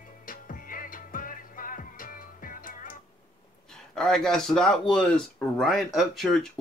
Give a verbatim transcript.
All right, guys, so that was Ryan Upchurch